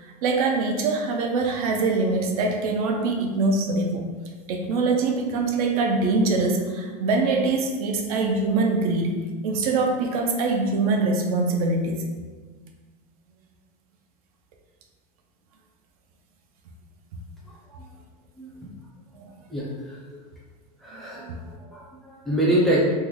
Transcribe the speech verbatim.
Like our nature, however, has a limits that cannot be ignored forever. Technology becomes like a dangerous when it is feeds a human greed instead of becomes a human responsibilities. Yeah. Meaning